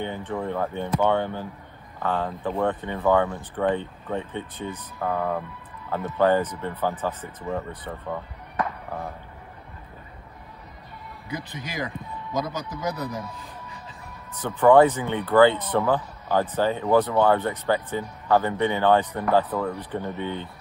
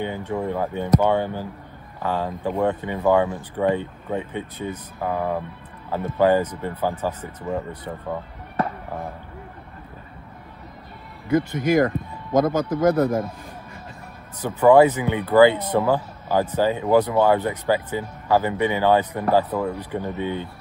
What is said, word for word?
I enjoy like the environment, and the working environment's great, great pitches, um, and the players have been fantastic to work with so far. Uh, yeah. Good to hear. What about the weather then? Surprisingly great summer, I'd say. It wasn't what I was expecting. Having been in Iceland, I thought it was going to be